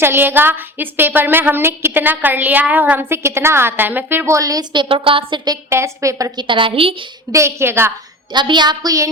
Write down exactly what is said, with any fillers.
चलिएगा इस पेपर में हमने कितना कर लिया है और हमसे कितना आता है। मैं फिर बोल रही हूँ, इस पेपर को आप सिर्फ एक टेस्ट पेपर की तरह ही देखिएगा। अभी आपको ये